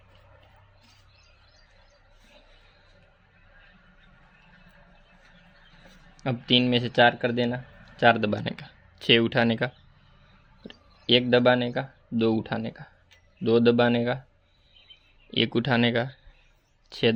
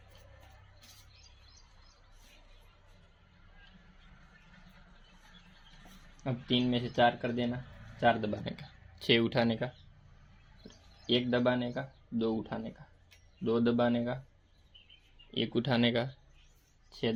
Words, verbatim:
अब तीन में से चार कर देना, चार दबाने का, छः उठाने का, एक दबाने का, दो उठाने का, दो दबाने का, एक उठाने का, छः